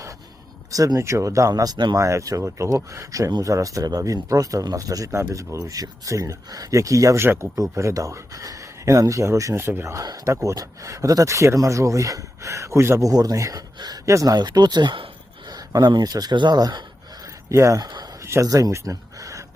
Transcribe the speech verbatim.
Все б нічого, да, у нас немає цього того, що йому зараз треба. Він просто у нас лежить на обезболюючих сильних, які я вже купив, передав. І на них я гроші не збирав. Так от, от этот хер моржовий, хуй забугорний. Я знаю, хто це. Вона мені це сказала. Я зараз займусь ним.